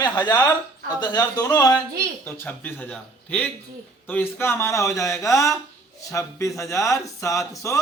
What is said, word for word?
हजार और दस हजार दोनों है तो छब्बीस हजार। ठीक, तो इसका हमारा हो जाएगा छब्बीस हजार सात सौ